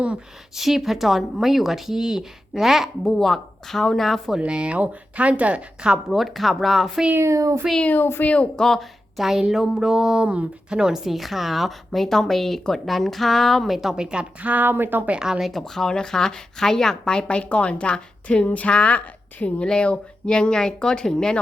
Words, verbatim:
ชีพจรไม่อยู่กับที่และบวกเข้าหน้าฝนแล้วท่านจะขับรถขับราฟิวฟิวฟิวก็ใจล่มๆถนนสีขาวไม่ต้องไปกดดันข้าวไม่ต้องไปกัดข้าวไม่ต้องไปอะไรกับเขานะคะใครอยากไปไปก่อนจะถึงช้าถึงเร็วยังไงก็ถึงแน่นอน